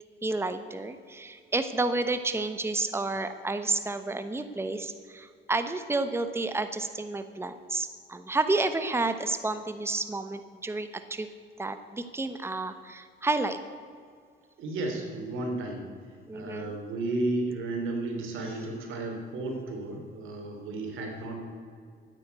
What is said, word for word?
be lighter. If the weather changes or I discover a new place, I don't feel guilty adjusting my plans. Um, have you ever had a spontaneous moment during a trip that became a highlight? Mm-hmm. uh, we randomly decided to try a boat tour uh, we had not